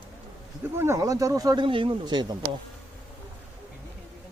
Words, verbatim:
ഇതിപ്പോൾ ഞങ്ങൾ അഞ്ചാറ് വർഷമായിട്ട് ഇങ്ങനെ ചെയ്യുന്നുണ്ട് ചെയ്യുന്നുണ്ടോ